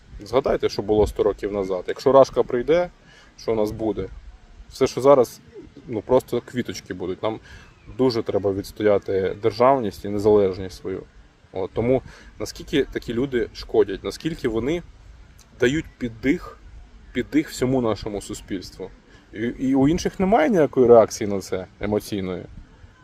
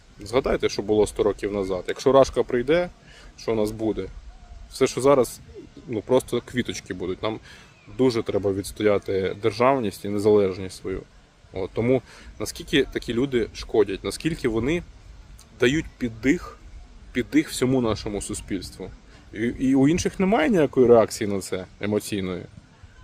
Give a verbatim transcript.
Згадайте, що було сто років назад. Якщо Рашка прийде, що у нас буде? Все, що зараз, ну просто квіточки будуть. Нам дуже треба відстояти державність і незалежність свою. От, тому наскільки такі люди шкодять, наскільки вони дають піддих, піддих всьому нашому суспільству. І, і у інших немає ніякої реакції на це емоційної.